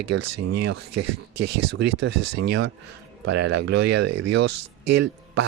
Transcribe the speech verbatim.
Que el Señor, que, que Jesucristo es el Señor, para la gloria de Dios el Padre.